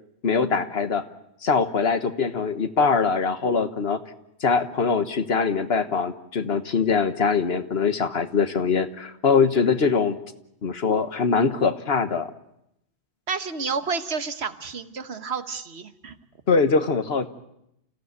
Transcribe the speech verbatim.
没有打开的，下午回来就变成一半儿了，然后了，可能家朋友去家里面拜访，就能听见家里面可能有小孩子的声音，然后我就觉得这种怎么说，还蛮可怕的。但是你又会就是想听，就很好奇。对，就很好